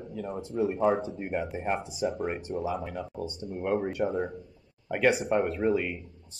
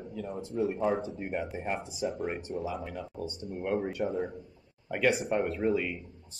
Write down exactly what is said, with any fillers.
you know, it's really hard to do that. They have to separate to allow my knuckles to move over each other. I guess if I was really